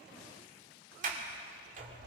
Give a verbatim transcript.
(no speech)